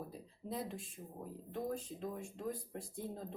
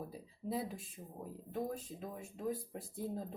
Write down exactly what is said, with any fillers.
Не дощової. Дощ, дощ, дощ, постійно